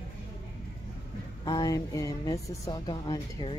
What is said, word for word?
I'm in Mississauga, Ontario.